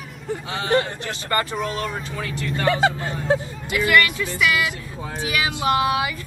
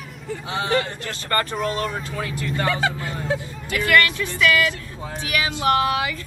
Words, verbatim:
Uh, just about to roll over twenty-two thousand miles. If you're interested, D M log.